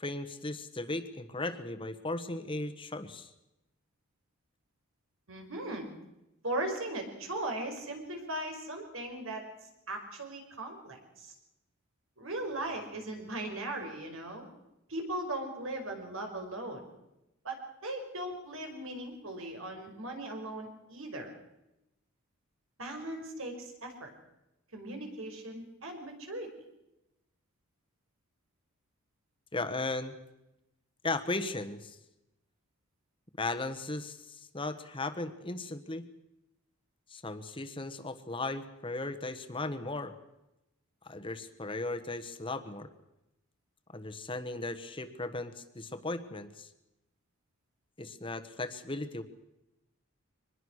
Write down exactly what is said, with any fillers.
frames this debate incorrectly by forcing a choice. Hmm. Forcing a choice simplifies something that's actually complex. Real life isn't binary, you know? People don't live on love alone, but they don't live meaningfully on money alone either. Balance takes effort, communication, and maturity. Yeah, and yeah, patience. Balances not happen instantly. Some seasons of life prioritize money more, others prioritize love more. Understanding that shift prevents disappointments is not flexibility